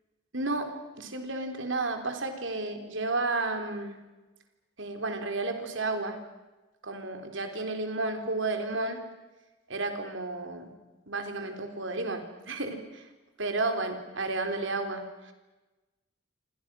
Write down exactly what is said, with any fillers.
No, simplemente nada. Pasa que lleva, mm, eh, bueno, en realidad le puse agua. Como ya tiene limón, jugo de limón, era como básicamente un jugo de limón. Pero bueno, agregándole agua.